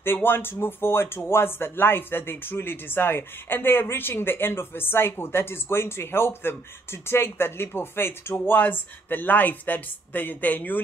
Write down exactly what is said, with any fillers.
They want to move forward towards the life that they truly desire. And they are reaching the end of a cycle that is going to help them to take that leap of faith towards the life that they, they newly